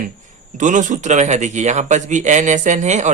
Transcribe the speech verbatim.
दोनों सूत्र में है, देखिए यहाँ पास भी एन एस एन है और